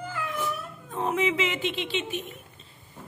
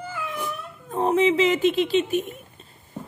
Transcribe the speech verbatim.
Oh, may Betty kikiti.